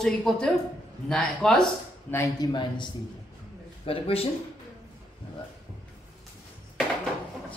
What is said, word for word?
equal to nine, cos ninety minus theta. Got a question?